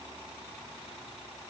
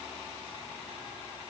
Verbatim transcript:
(no speech)